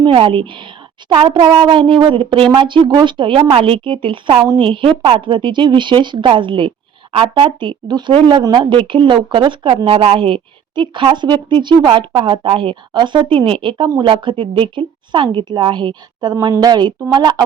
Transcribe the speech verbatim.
मिळाली. स्टार प्रवाह वाहिनीवरील प्रेमाची गोष्ट या मालिकेतील सावनी हे पात्र तिचे विशेष गाजले. आता ती दुसरे लग्न देखील लवकरच करणार आहे. ती खास व्यक्तीची वाट पाहत आहे असं तिने एका मुलाखतीत देखील सांगितलं आहे. तर मंडळी, तुम्हाला